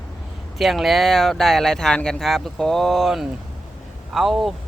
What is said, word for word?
เที่ยงแล้วได้อะไรทานกันครับทุกคนเอา